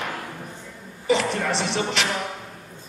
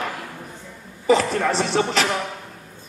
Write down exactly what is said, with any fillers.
أختي العزيزة بشرى